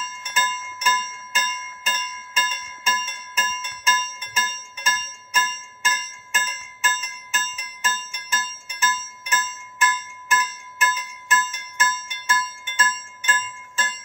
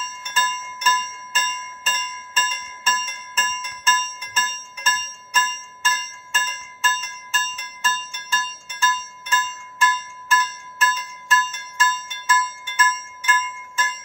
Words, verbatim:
(no speech)